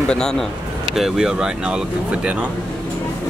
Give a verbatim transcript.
Banana. Okay, we are right now looking for dinner.